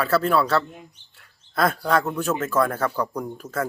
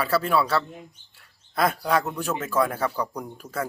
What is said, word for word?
ครับพี่น้องครับอ่ะลาคุณผู้ชมไปก่อนนะครับขอบคุณทุกท่าน